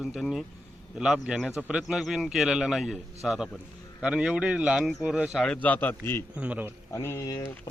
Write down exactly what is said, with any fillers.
त्यांनी लाभ घेण्याचा प्रयत्न पण केलेला नाहीये साधा पण, कारण एवढे लहान पोरं शाळेत जातात ही बरोबर आणि